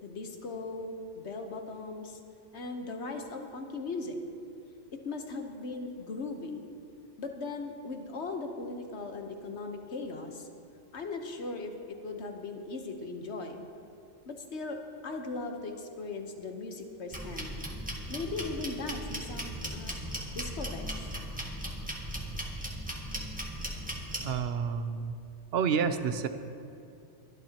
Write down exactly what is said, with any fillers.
the disco, bell-bottoms, and the rise of funky music. It must have been groovy. But then, with all the political and economic chaos, I'm not sure if it would have been easy to enjoy. But still, I'd love to experience the music firsthand. Maybe even dance in some uh, discotheques. Um, oh yes, the